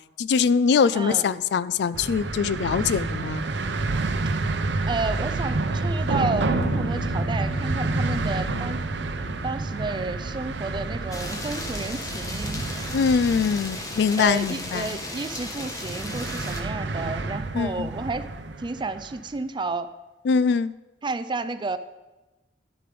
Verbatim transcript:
就就是你有什么想、嗯、想想去就是了解的吗？呃，我想穿越到不同的朝代，看看他们的当当时的生活的那种风土人情。嗯，明白明白。呃，衣食住行都是什么样的？然后我还挺想去清朝，嗯嗯，看一下那个